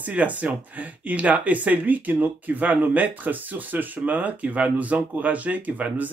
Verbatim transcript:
réconciliation. Il a, et c'est lui qui, nous, qui va nous mettre sur ce chemin, qui va nous encourager, qui va nous